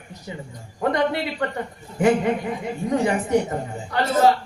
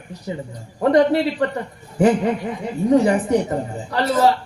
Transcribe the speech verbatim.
ಎಷ್ಟು ಹೇಳಿದ್ರ ಒಂದು ಹದಿನೈದು ಇಪ್ಪತ್ತು ಇನ್ನೂ ಜಾಸ್ತಿ ಆಯ್ತಲ್ಲ ಅಲ್ವಾ